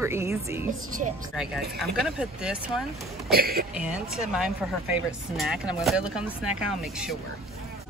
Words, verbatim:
easy. It's chips. All right, guys, I'm gonna put this one into mine for her favorite snack, and I'm gonna go look on the snack aisle and make sure.